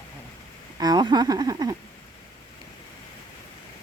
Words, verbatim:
เอา